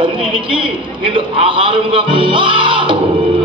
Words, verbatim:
దీనికి నిన్ను ఆహారంగా